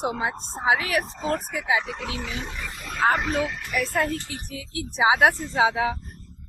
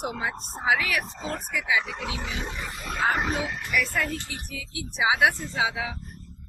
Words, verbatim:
So much. सारे sports के category में आप लोग ऐसा ही कीजिए कि ज़्यादा से ज़्यादा